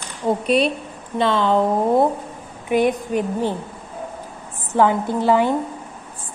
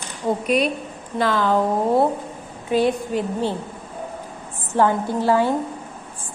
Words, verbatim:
Okay, now trace with me. Slanting line,